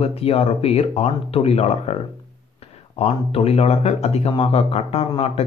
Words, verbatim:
இருபத்தி ஆறு பேர் ஆண் தொழிலாளர்கள். ஆண் தொழிலாளர்கள் அதிகமாக கட்டார் நாட்டு